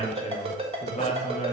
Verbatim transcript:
This last one.